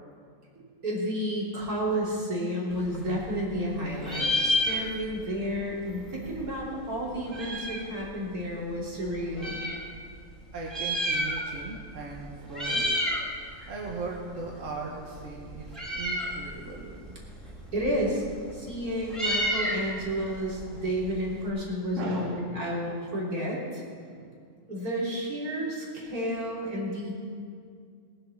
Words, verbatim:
The Colosseum was definitely a highlight. Standing there and thinking about all the events that happened there was surreal. I can imagine, and Florence. I've heard the art scene is incredible. It is. Seeing Michelangelo's David in person was a moment I won't forget. The sheer scale and